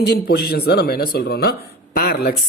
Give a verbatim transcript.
இன் positions தான் நம்ம என்ன சொல்றோம்னா parallax.